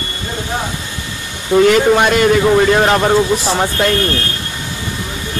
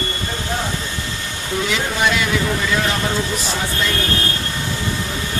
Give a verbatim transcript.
तो ये तुम्हारे देखो वीडियोग्राफर को कुछ समझता ही नहीं है।